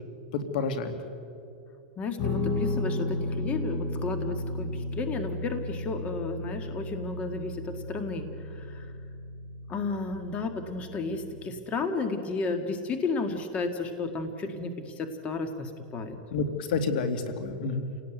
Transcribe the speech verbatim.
поражает. Знаешь, ты вот описываешь вот этих людей, вот складывается такое впечатление, но, во-первых, еще, э, знаешь, очень много зависит от страны. А, да, потому что есть такие страны, где действительно уже считается, что там чуть ли не пятьдесят старость наступает. Ну, кстати, да, есть такое. Мгм.